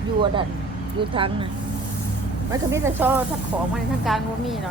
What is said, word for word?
อยู่ดันอยู่ทางน่ะมันก็มีแต่ซอทักของมันทางกลางว่ามีเนาะ